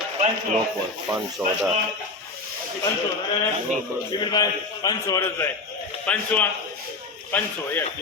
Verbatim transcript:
લોકો પાંચસો અઢાર પાંચસો પાંચસો અઢાર પાંચસો પાંચસો એક